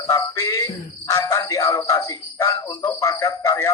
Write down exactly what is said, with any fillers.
tapi akan dialokasikan untuk padat karya